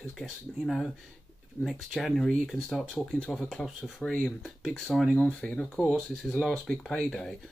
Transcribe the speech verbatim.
because guess, you know, next January you can start talking to other clubs for free and big signing on fee. And of course, it's his last big payday.